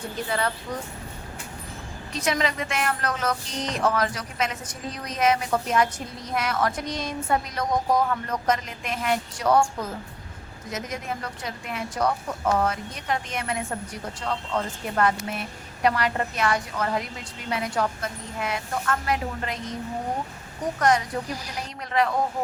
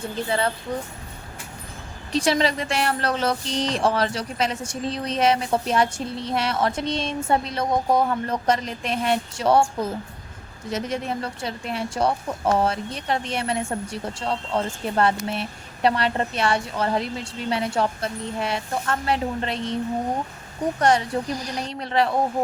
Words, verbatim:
इनकी तरफ किचन में रख देते हैं हम लोग लौकी, और जो कि पहले से छिली हुई है। मेरे को प्याज छिलनी है, और चलिए इन सभी लोगों को हम लोग कर लेते हैं चॉप। तो जल्दी जल्दी हम लोग करते हैं चॉप, और ये कर दिया है मैंने सब्ज़ी को चॉप, और उसके बाद में टमाटर, प्याज और हरी मिर्च भी मैंने चॉप कर ली है। तो अब मैं ढूंढ रही हूँ कुकर, जो कि मुझे नहीं मिल रहा है। ओहो